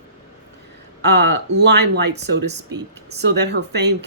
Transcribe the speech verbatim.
uh, limelight, so to speak, so that her fame